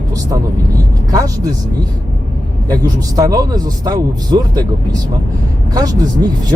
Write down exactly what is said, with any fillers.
postanowili i każdy z nich, jak już ustalony został wzór tego pisma, każdy z nich wziął